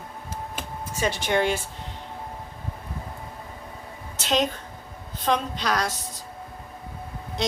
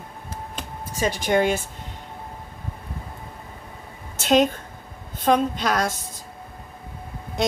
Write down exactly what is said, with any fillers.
Sagittarius. Take from the past